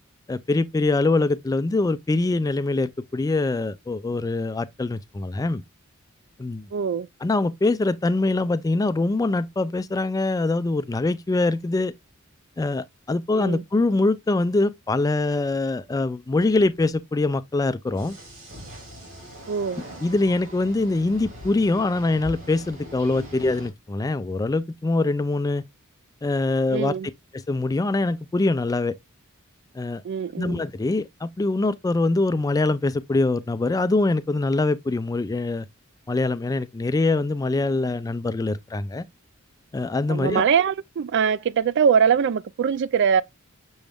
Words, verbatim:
அ பெரிய பெரிய அலுவலகத்தில வந்து ஒரு பெரிய நிலைமையில இருக்கக்கூடிய ஒ ஒரு ஆட்கள்னு வச்சுக்கோங்களேன். ம். ஓ! ஆனா அவங்க பேசுற தன்மைலாம் பார்த்தீங்கன்னா, ரொம்ப நட்பா பேசுறாங்க. அதாவது ஒரு நகைச்சுவையா இருக்குது. அ அதுபோக அந்த ம். குழு முழுக்க வந்து பல அ மொழிகளை பேசக்கூடிய மக்களா இருக்கிறோம். ஓ! இதுல எனக்கு வந்து இந்த ஹிந்தி புரியும். ஆனா நான் என்னால பேசுறதுக்கு அவ்வளவா தெரியாதுன்னு வச்சுக்கோங்களேன். ஓரளவுக்கு சும்மா ஒரு ரெண்டு, மூணு அ ம். வார்த்தை பேச முடியும். ஆனா எனக்கு புரியும் நல்லாவே. அ ம். அந்த ம். மாதிரி அப்படி இன்னொருத்தர் வந்து ஒரு மலையாளம் பேசக்கூடிய ஒரு நபரு. அதுவும் எனக்கு வந்து நல்லாவே புரியும். மொழி அ மலையாளம். ஏன்னா எனக்கு நிறைய வந்து மலையாள நண்பர்கள் இருக்கிறாங்க. அ அந்த ஆமா. மாரி மலையாளம் அ கிட்டத்தட்ட ஓரளவு நமக்கு புரிஞ்சுக்கிற